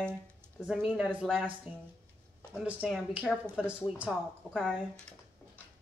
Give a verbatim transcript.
okay? Doesn't mean that it's lasting. Understand? Be careful for the sweet talk, okay?